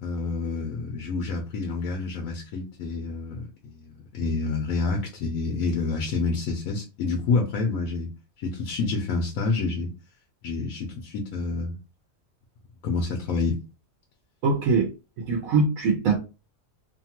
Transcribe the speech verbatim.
euh, où j'ai appris des langages JavaScript et, euh, et, et, euh, React et, et le H T M L C S S. Et du coup, après, moi, j'ai j'ai tout de suite j'ai fait un stage et j'ai j'ai j'ai tout de suite euh, commencé à travailler. Ok. Et du coup, tu t'as